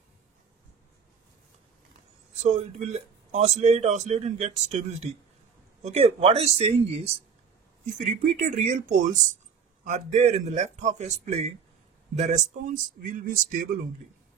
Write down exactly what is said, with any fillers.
So it will oscillate, oscillate and get stability. Okay, what I am saying is, if repeated real poles are there in the left half S plane, the response will be stable only.